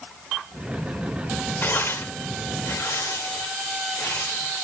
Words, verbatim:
(no speech)